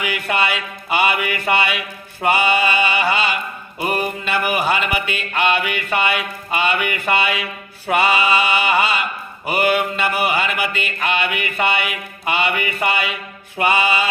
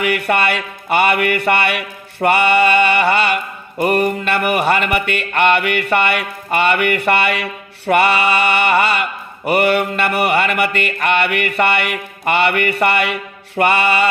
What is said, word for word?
आवेशाय आवेशाय स्वाहा। ओम नमो हनुमते आवेशाय आवेशाय स्वाहा। ओम नमो हनुमते आवेशाय आवेशाय स्वाहा।